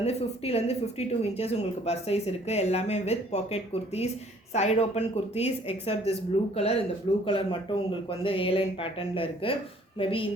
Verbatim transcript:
வந்து ஃபிஃப்டிலேருந்து fifty two inches உங்களுக்கு bus size இருக்குது. எல்லாமே with packet kurtis, side open kurtis accept this blue colour. இந்த ப்ளூ கலர் மட்டும் உங்களுக்கு வந்து ஏலைன் பேட்டர்னில் இருக்குது. மேபி